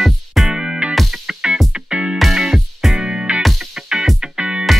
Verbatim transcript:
(no speech)